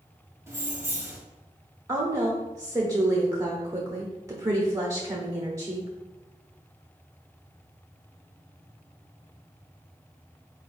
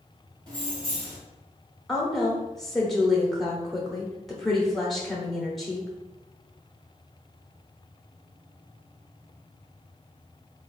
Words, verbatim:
"Oh, no," said Julia Cloud quickly, the pretty flush coming in her cheek.